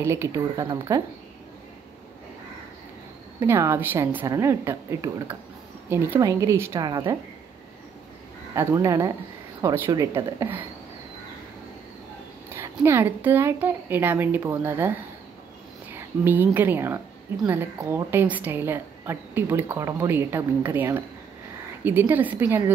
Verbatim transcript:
അതിലേക്ക് ഇട്ട് കൊടുക്കാം നമുക്ക്. പിന്നെ ആവശ്യാനുസരണം ഇട്ട് ഇട്ട് കൊടുക്കാം. എനിക്ക് ഭയങ്കര ഇഷ്ടമാണത്, അതുകൊണ്ടാണ് കുറച്ചുകൂടി ഇട്ടത്. പിന്നെ അടുത്തതായിട്ട് ഇടാൻ വേണ്ടി പോകുന്നത് മീൻകറിയാണ്. ഇത് നല്ല കോട്ടയം സ്റ്റൈല് അടിപൊളി കുടംപൊടി ഇട്ട മീൻകറിയാണ്. ഇതിൻ്റെ റെസിപ്പി ഞാനൊരു